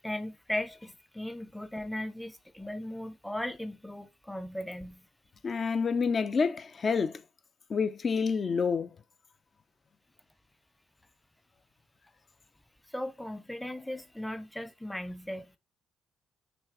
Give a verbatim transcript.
And fresh skin, good energy, stable mood all improve confidence. And when we neglect health, we feel low. So confidence is not just mindset.